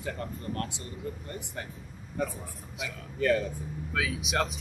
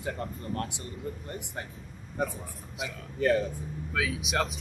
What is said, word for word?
Step up to the mics a little bit, please. Thank you. That's all right. Thank you. Yeah, that's it. The South